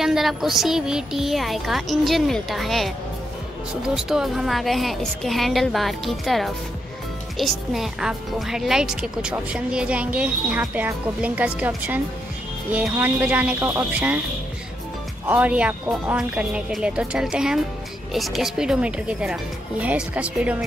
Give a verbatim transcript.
अंदर आपको सी we T I का इंजन मिलता है। सो दोस्तों अब हम आ गए हैं इसके हैंडल बार की तरफ। इसमें आपको हेडलाइट्स के कुछ ऑप्शन दिए जाएंगे। यहाँ पे आपको ब्लिंकर्स के ऑप्शन, ये हॉर्न बजाने का ऑप्शन और ये आपको ऑन करने के लिए। तो चलते हैं हम इसके स्पीडोमीटर की तरफ। ये है इसका स्पीडोमीटर।